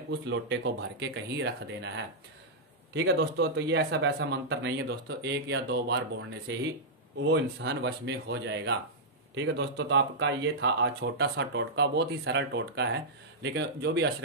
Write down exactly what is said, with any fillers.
उस लोटे को भर के कहीं रख देना है। ठीक है दोस्तों, तो ये ऐसा वैसा मंत्र नहीं है दोस्तों, एक या दो बार बोलने से ही वो इंसान वश में हो जाएगा। ठीक है दोस्तों, तो आपका ये था आज छोटा सा टोटका, बहुत ही सरल टोटका है, लेकिन जो भी